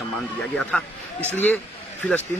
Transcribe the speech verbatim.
सम्मान दिया गया था। इसलिए फिलिस्तीन